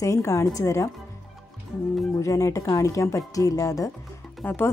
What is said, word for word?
Design കാണിച്ചു തരാം. മുഴുവനായിട്ട് കാണിക്കാൻ പറ്റിയില്ല അത്. അപ്പോൾ